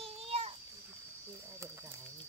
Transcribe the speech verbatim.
Đi ở đây dài.